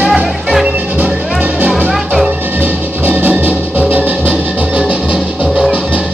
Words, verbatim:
(no speech)